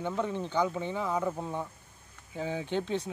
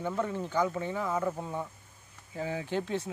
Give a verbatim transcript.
நம்பருக்கு நீங்கள் கால் பண்ணிங்கன்னா ஆர்டர் பண்ணலாம். கேபிஎஸ்